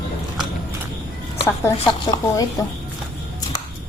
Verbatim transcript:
Saktong-sakto po ito.